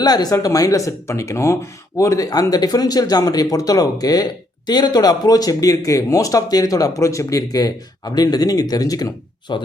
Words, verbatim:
எல்லா ரிசல்ட்டை மைண்டில் செட் பண்ணிக்கணும். ஒரு அந்த டிஃபரன்ஷியல் ஜாமெட்ரியை பொறுத்தளவுக்கு தியரத்தோட அப்ரோச் எப்படி இருக்குது, மோஸ்ட் ஆஃப் தியரத்தோட அப்ரோச் எப்படி இருக்குது அப்படின்றது நீங்கள் தெரிஞ்சுக்கணும். ஸோ அது